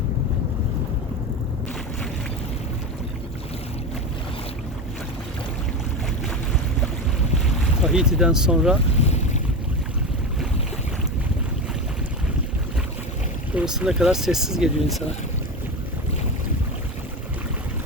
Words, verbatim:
Tahiti'den sonra burası ne kadar sessiz geliyor insana.